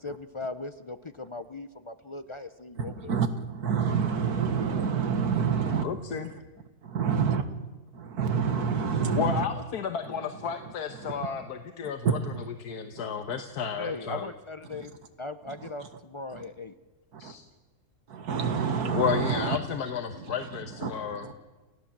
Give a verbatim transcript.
seventy-five West to go pick up my weed for my plug. I had seen you over there. Oopsie. Well, I was thinking about going to Fright Fest tomorrow, but you girls are working on the weekend, so that's time. Hey, so. I work Saturday. I, I get off tomorrow at eight. Well, yeah, I was thinking about going to Fright Fest tomorrow.